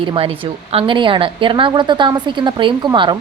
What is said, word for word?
തീരുമാനിച്ചു. അങ്ങനെയാണ് എറണാകുളത്ത് താമസിക്കുന്ന പ്രേംകുമാറും